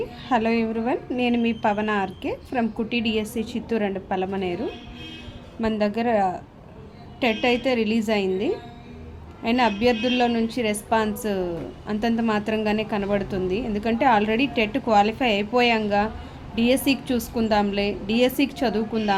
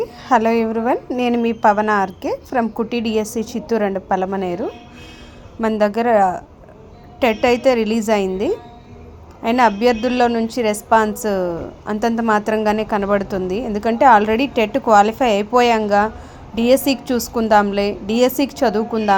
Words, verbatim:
Hello everyone, నేను మీ పవన RK from కుట్టి DSC Chittoor and Palamaner. మన దగ్గర టెట్ అయితే రిలీజ్ అయింది, అయినా అభ్యర్థుల్లో నుంచి రెస్పాన్స్ అంతంత మాత్రంగానే కనబడుతుంది. ఎందుకంటే ఆల్రెడీ టెట్ క్వాలిఫై అయిపోయాంగా, డిఎస్సికి చూసుకుందాంలే, డిఎస్సికి చదువుకుందాం